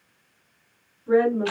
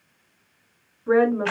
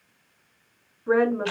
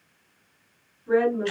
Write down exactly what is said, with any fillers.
Red